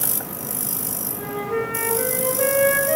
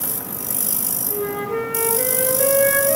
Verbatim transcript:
(no speech)